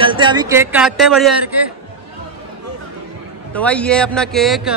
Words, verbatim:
चलते अभी केक काटते बढ़िया करके। तो भाई ये अपना केक